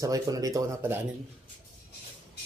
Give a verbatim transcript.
Sabay ko na dito ako napalaanin.